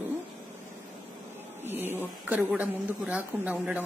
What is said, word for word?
ఏ ఒక్కరు కూడా ముందుకు రాకుండా ఉండడం